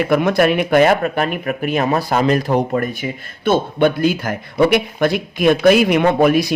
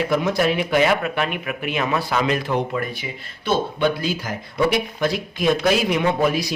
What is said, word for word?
કર્મચારીને કયા પ્રકારની પ્રક્રિયામાં સામેલ થવું પડે છે? તો બદલી થાય. ઓકે, પછી કઈ વીમા પોલિસી